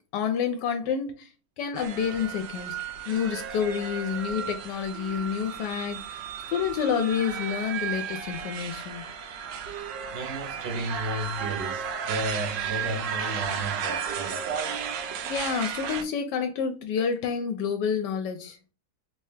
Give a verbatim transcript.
Online content can update in seconds. New discoveries, new technologies, new facts. Students will always learn the latest information. No more studying old theories. They, they are no longer relevant. Yeah, students stay connected with real time global knowledge.